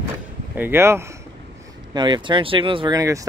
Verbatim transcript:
There you go. Now we have turn signals. We're gonna go stop.